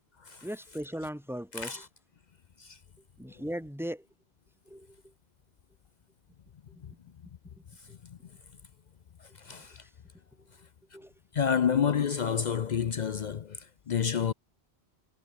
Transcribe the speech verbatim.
We are special on purpose, yet they Yeah, and memories also teach us. Uh, they show